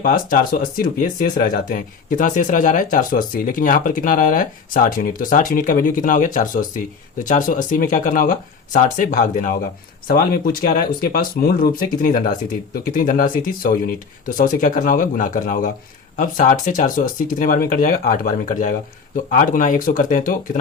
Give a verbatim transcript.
पास चार सौ अस्सी रुपये शेष रह जाते हैं। कितना शेष रह जा रहा है? चार सौ अस्सी। लेकिन यहाँ पर कितना रह रहा है? साठ यूनिट। तो साठ यूनिट का वैल्यू कितना हो गया? चार सौ अस्सी। तो चार सौ अस्सी में क्या करना होगा? साठ से भाग देना होगा। सवाल में पूछ के आ रहा है उसके पास मूल रूप से कितनी धनराशि थी। तो कितनी धनराशि थी? सौ यूनिट। तो सौ से क्या करना होगा? गुना करना होगा। अब साठ से चार सौ अस्सी कितने बार में कट जाएगा? आठ बार में कट जाएगा। तो आठ गुना एक सौ करते हैं तो कितना